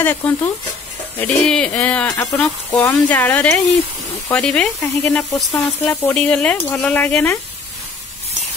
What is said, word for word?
देखंतु एडी आपण कम जाल रे ही करिवे काहे कि ना पोस्ता मसला पोड़ी गले भलो लागे ना।